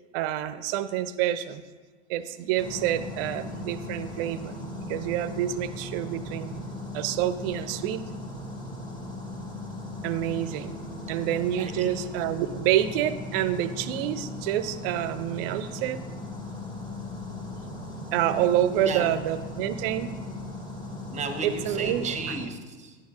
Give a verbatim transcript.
uh, something special. It gives it a different flavor because you have this mixture between a salty and sweet. Amazing. And then you just uh, bake it, and the cheese just uh, melts it uh, all over the, Now, the plantain. now when It's you say amazing. cheese,